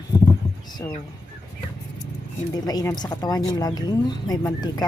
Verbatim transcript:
So, hindi mainam sa katawan yung laging may mantika.